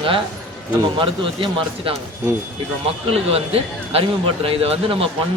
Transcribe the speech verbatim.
நம்ம மருத்துவத்தையும் மறைச்சிட்டாங்க. இப்போ மக்களுக்கு வந்து அறிமுகப்படுத்துறோம். இதை வந்து நம்ம பண்ண